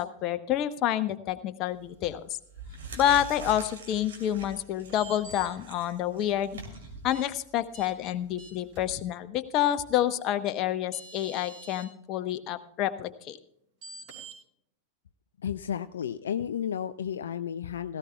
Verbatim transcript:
software to refine the technical details. But I also think humans will double down on the weird, unexpected, and deeply personal because those are the areas A I can't fully up replicate. Exactly. And you know, A I may handle